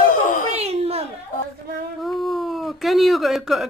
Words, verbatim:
Oh, can you